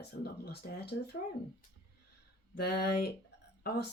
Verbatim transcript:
That's a long lost heir to the throne. They are